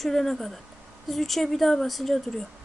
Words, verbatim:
düşürene kadar. Siz üçe bir daha basınca duruyor.